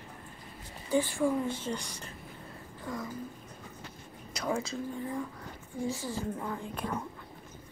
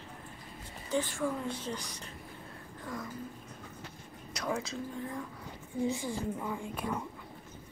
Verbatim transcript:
This phone is just um, charging right now, and this is my account.